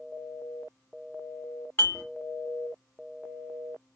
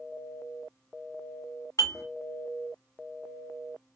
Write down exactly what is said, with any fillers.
(no speech)